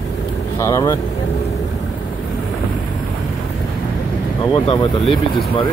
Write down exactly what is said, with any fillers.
Χαράμε. Αγώντα με το λίπι της Μαρή.